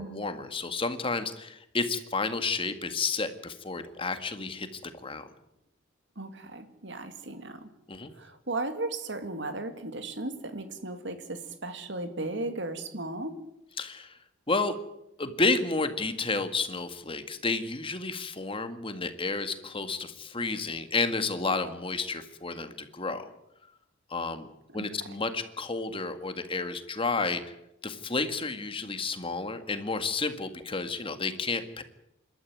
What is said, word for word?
warmer, so sometimes its final shape is set before it actually hits the ground. Okay. Yeah, I see now. Mhm. Well, are there certain weather conditions that make snowflakes especially big or small? Well, a big, more detailed snowflakes, they usually form when the air is close to freezing and there's a lot of moisture for them to grow. Um, when it's Okay. much colder or the air is dry, the flakes are usually smaller and more simple because, you know, they can't